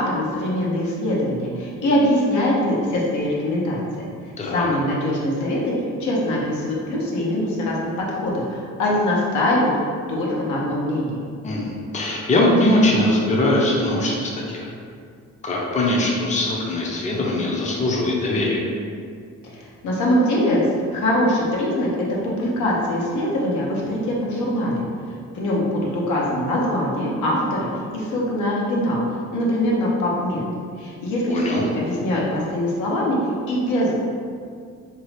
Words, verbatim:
автор современных исследований и объясняет э, все свои рекомендации. Так. Самые надежные советы честно описывают плюсы и минусы разных подходов, а не настаивают только на одном мнении. Мгм. Я вот не очень разбираюсь в научных статьях. Как понять, что ссылка на исследование заслуживает доверия? На самом деле, с- хороший признак– это публикация исследования в авторитетном журнале. В нем будут указаны название, авторы и ссылка на оригинал, например, на PubMed. Если Понял. историк объясняют простыми словами и без